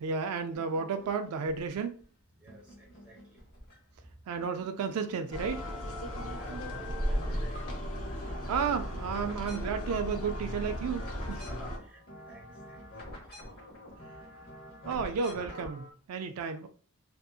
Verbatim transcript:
Yeah, and the water part, the hydration, Yes, exactly. and also the consistency, right? Ah, I'm, I'm glad to have a good teacher like you. Thanks. Oh, you're welcome. Anytime.